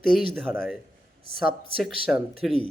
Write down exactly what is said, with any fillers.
তেইশ ধারায় subsection three